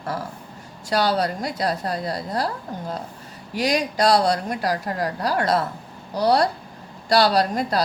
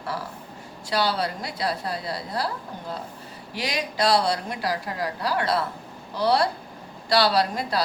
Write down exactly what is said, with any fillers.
चा वर्ग में चा सा जा जा गा, ये टा वर्ग में टा ठा डा ढा ड़ा, और ता वर्ग में ता